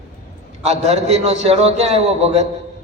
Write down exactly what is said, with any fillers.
આ ધરતીનો છેડો ક્યાં આવ્યો ભગત?